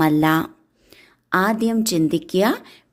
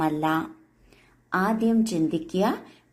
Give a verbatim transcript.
അല്ല. ആദ്യം ചിന്തിക്കുക,